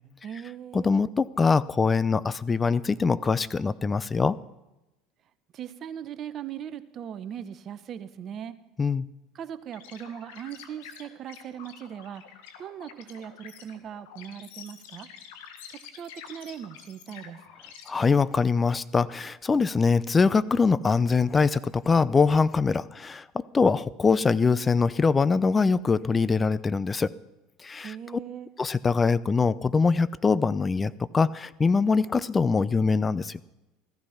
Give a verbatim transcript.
へ子え。供とか公園の遊び場についても詳しく載ってますよ。実際の事例が見れるとイメージしやすいですね。うん。家族や子供が安心して暮らせる街では、どんな工夫や取り組みが行われていますか？特徴的な例も知りたいです。はい、わかりました。そうですね。通学路の安全対策とか防犯カメラ、あとは歩行者優先の広場などがよく取り入れられてるんです。へ東え。京都世田谷区の子どもひゃくとおばんの家とか見守り活動も有名なんですよ。